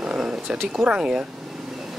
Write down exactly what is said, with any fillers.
Nah, jadi kurang ya.